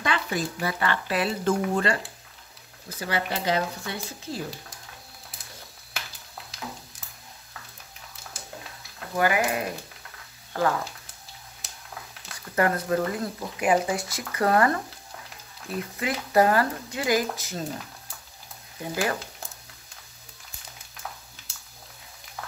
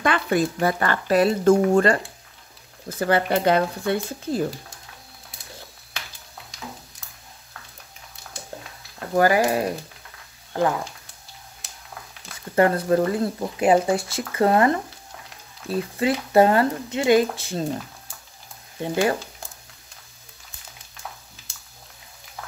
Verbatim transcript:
Tá frito, vai estar a pele dura. Você vai pegar e vai fazer isso aqui, ó. Agora é... Olha lá, ó. Escutando os barulhinhos, porque ela tá esticando e fritando direitinho. Entendeu?